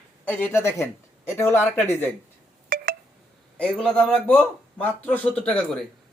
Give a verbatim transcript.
এই যে এটা দেখেন, এটা হলো আরেকটা ডিজাইন, এইগুলো দাম রাখবো মাত্র সত্তর টাকা করে।